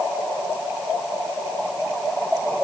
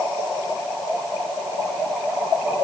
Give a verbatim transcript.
(no speech)